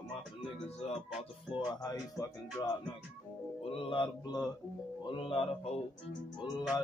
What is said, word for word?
Mopping niggas up off the floor, how he fucking drop, nigga. With a lot of blood, with a lot of hope, with a lot of